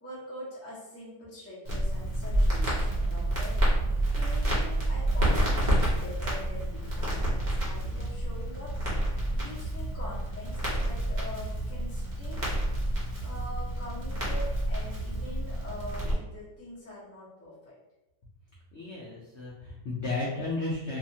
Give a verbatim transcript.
Workouts are simple stretches and circulation doctor. I always feel better and you're showing up gives me confidence that uh, we can still uh, communicate and even uh, if the things are not perfect. Yes, uh, that understanding